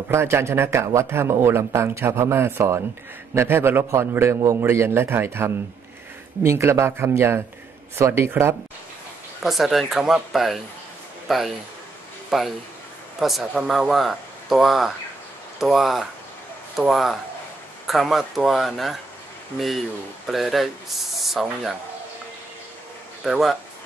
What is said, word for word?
พระอาจารย์ชนกะวัดท่ามะโอลำปางชาวพม่าสอนนายแพทย์วรพรเรืองวงเรียนและถ่ายทำมิงกระบาคำยาสวัสดีครับภาษาไทยคำว่าไปไปไปภาษาพม่าว่าตัวตัวตัวคำว่าตัวนะมีอยู่แปลได้สองอย่างแปลว่า